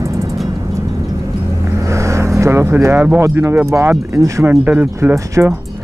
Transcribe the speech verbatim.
चलो फिर यार, बहुत दिनों के बाद इंस्ट्रूमेंटल क्लस्टर